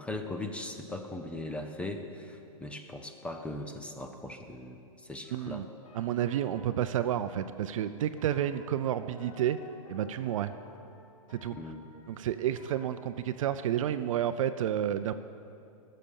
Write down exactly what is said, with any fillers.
Après le Covid, je sais pas combien il a fait, mais je pense pas que ça se rapproche de ces Hmm. chiffres-là. À mon avis, on peut pas savoir en fait, parce que dès que tu avais une comorbidité, eh ben tu mourais. C'est tout. Hmm. Donc c'est extrêmement compliqué de savoir, parce qu'il y a des gens, ils mouraient en fait euh, d'un